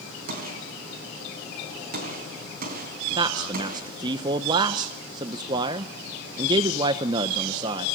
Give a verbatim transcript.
"That's the Master G for Blast," said the squire, and gave his wife a nudge on the side.